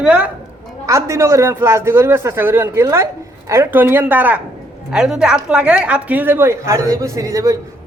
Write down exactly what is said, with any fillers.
আট দিনও করবেন প্লাস দি করবেন চেষ্টা করবেন কি লাই আর টনিয়ান দ্বারা আর যদি আট লাগে আট খেয়ে যাবই হাড় যাবই সিঁড়ি যাবই